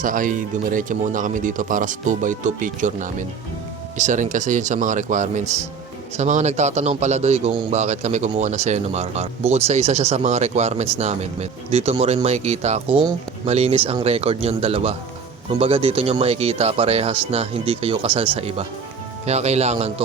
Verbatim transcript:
ay dumiretso muna kami dito para sa two by two picture namin. Isa rin kasi yun sa mga requirements. Sa mga nagtatanong pala doy kung bakit kami kumuha na Senomar, bukod sa isa siya sa mga requirements namin, dito mo rin makikita kung malinis ang record nyo dalawa. Kumbaga dito nyo makikita parehas na hindi kayo kasal sa iba. Kaya kailangan to.